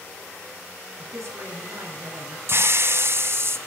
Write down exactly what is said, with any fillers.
This way,